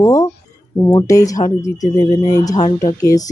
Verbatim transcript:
ও মোটেই ঝাড়ু দিতে দেবে না, এই ঝাড়ুটাকে এসে